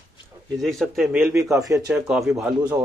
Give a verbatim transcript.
ये देख सकते हैं मेल भी काफी अच्छा है, काफी भालू सा